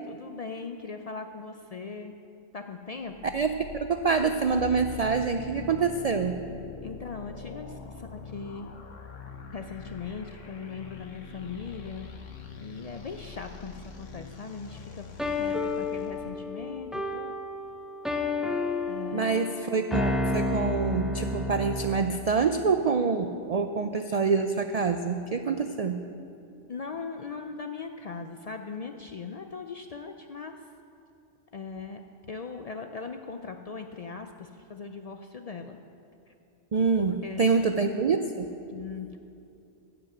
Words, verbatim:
Tudo bem, queria falar com você. Tá com tempo? É, eu fiquei preocupada, você mandou mensagem. O que que aconteceu? Então, eu tive uma discussão aqui recentemente com um membro da minha família e é bem chato quando isso acontece, sabe? A gente fica né, com aquele ressentimento e Mas foi com, foi com, tipo, parente mais distante ou com, ou com o pessoal aí da sua casa? O que aconteceu? tudo. Não, não da minha casa, sabe? Minha tia não é tão distante, mas é, eu, ela, ela me contratou, entre aspas, para fazer o divórcio dela. Hum, tem Porque muito tempo isso? hum,